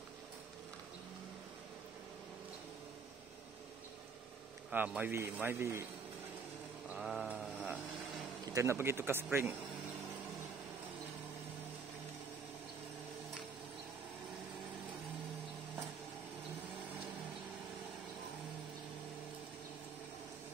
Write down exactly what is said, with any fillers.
Ha, Myvi, Myvi. Ah, kita nak pergi tukar spring.